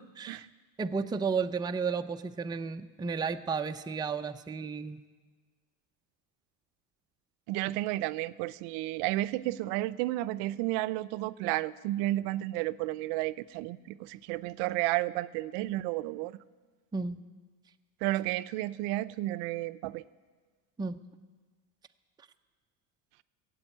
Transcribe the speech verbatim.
He puesto todo el temario de la oposición en, en el iPad a ver si ahora sí. Yo lo tengo ahí también, por si hay veces que subrayo el tema y me apetece mirarlo todo claro, simplemente para entenderlo, pues lo miro de ahí que está limpio. O si quiero pintorrear algo para entenderlo, luego lo borro. Mm. Pero lo que he estudiado, estudiado, estudio en papel. Mm.